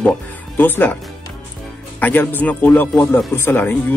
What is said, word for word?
bor. Do'stlar, agar bizni qo'llab-quvvatlab tursalaring,